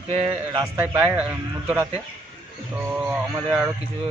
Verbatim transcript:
রাস্তায় পায় মধ্যরাতে। তো আমাদের আরও কিছু